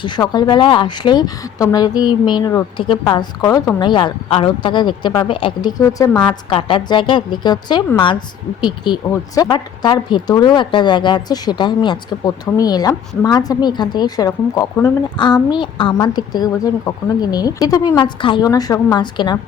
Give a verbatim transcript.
সকালবেলায় আসলেই তোমরা যদি মেন রোড থেকে পাস করো তোমরা এই আড়তটাকে দেখতে পাবে। একদিকে হচ্ছে মাছ কাটার জায়গা, একদিকে হচ্ছে মাছ বিক্রি হচ্ছে, বাট তার ভেতরেও একটা জায়গা আছে, সেটা আমি আজকে প্রথমেই এলাম। মাছ আমি এখান থেকে সেরকম কখনো মানে আমি আমার দিক থেকে বলছি আমি কখনো কিনিনি, কিন্তু আমি মাছ খাইও না সেরকম মাছ কেনার